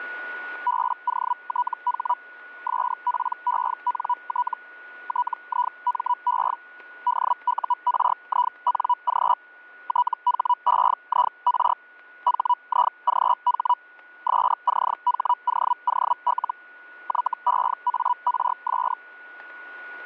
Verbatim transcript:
(no speech)